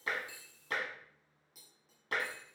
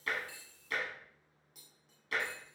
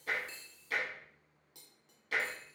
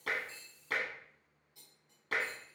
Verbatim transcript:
(no speech)